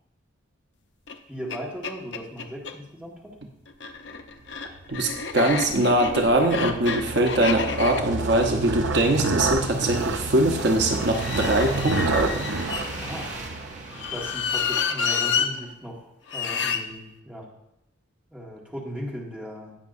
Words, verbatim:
Vier weitere, sodass man sechs insgesamt hat. Du bist ganz nah dran und mir gefällt deine Art und Weise, wie du denkst. Es sind tatsächlich fünf, denn es sind noch drei Punkte. Das sind praktisch in der Umsicht noch äh, in den ja, äh, toten Winkeln der